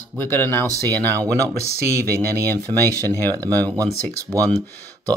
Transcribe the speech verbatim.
we're going to now see, and now we're not receiving any information here at the moment, one sixty-one dot